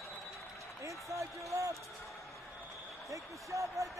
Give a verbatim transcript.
Inside your left. Take the shot right there.